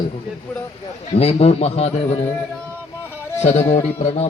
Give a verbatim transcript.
നെയ്മൂർ മഹാദേവന് ശതകോടി പ്രണാമം.